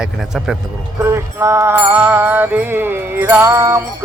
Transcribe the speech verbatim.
ऐकण्याचा प्रयत्न करू. कृष्ण हरी राम.